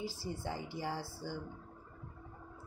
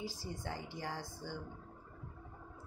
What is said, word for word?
his ideas. Um,